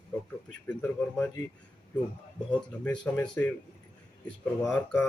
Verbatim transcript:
doctor Pushpendra Verma जी, जो बहुत लंबे समय से इस परिवार का